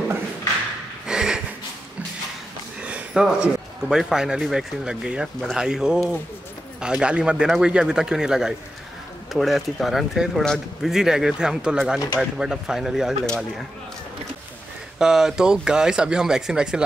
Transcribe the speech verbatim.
तो तो भाई फाइनली वैक्सीन लग गई है, बधाई हो। हाँ गाली मत देना कोई कि अभी तक क्यों नहीं लगाई, थोड़े ऐसे कारण थे, थोड़ा बिजी रह गए थे हम तो लगा नहीं पाए थे, बट अब फाइनली आज लगा लिया है। तो गाइस अभी हम वैक्सीन वैक्सीन